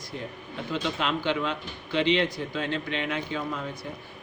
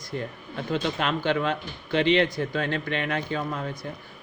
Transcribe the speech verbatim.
છીએ અથવા તો કામ કરવા કરીએ છીએ તો એને પ્રેરણા કહેવામાં આવે છે.